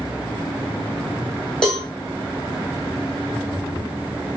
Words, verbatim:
(no speech)